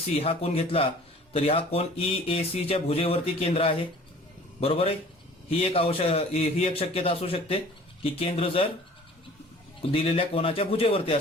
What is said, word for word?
C हा कोन घेतला तर हा कोन ई ए सी च्या भुजेवरती केंद्र आहे, बरोबर आहे. ही एक आवश्यक ही एक शक्यता असू शकते की केंद्र जर दिलेल्या कोनाच्या भुजेवरती